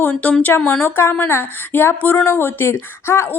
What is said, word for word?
तुमच्या मनोकामना या पूर्ण होतील. हा